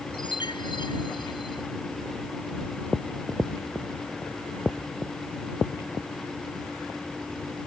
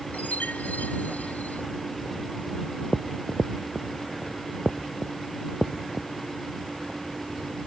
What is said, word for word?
(no speech)